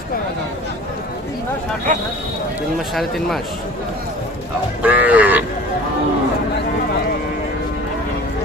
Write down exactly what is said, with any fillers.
তিন মাস সাড়ে তিন মাস